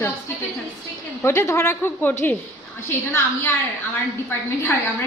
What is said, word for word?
ওটা ধরা খুব কঠিন। সেটা না আমি আর আমার ডিপার্টমেন্ট আর আমরা